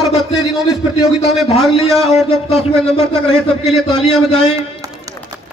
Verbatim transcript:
बच्चे जिन्होंने इस प्रतियोगिता में भाग लिया और जो पचासवें नंबर तक रहे सबके लिए तालियां बजाएं।